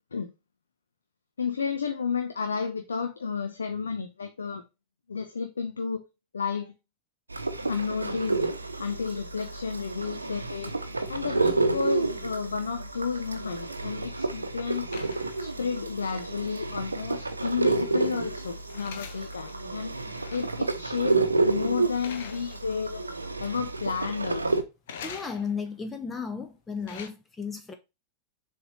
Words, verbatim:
Influential movement arrive without uh, ceremony, like uh, they slip into life unnoticed until reflection reveals their fate. And the Red was uh, one of those moments, and its influence spread gradually, almost invisible also in our daytime. And it, it shaped more than we were ever planned. Yeah, I mean, like even now, when life feels fresh.